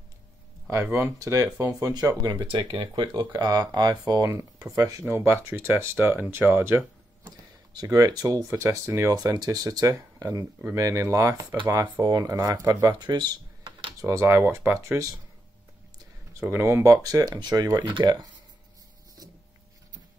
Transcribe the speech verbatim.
Hi everyone, today at Phone Fun Shop we're going to be taking a quick look at our iPhone Professional Battery Tester and Charger. It's a great tool for testing the authenticity and remaining life of iPhone and iPad batteries, as well as iWatch batteries. So we're going to unbox it and show you what you get.